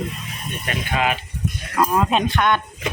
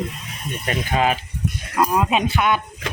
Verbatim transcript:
แผ่นคาร์ดอ๋อแผ่นคาร์ด